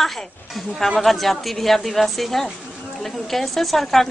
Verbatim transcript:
है। हमारा जाति भी आदिवासी है, लेकिन कैसे सरकार